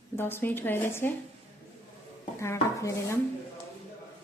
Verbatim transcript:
দশ মিনিট হয়ে গেছে, ঢাকনাটা খুলে দিলাম।